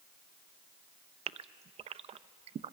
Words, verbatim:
(no speech)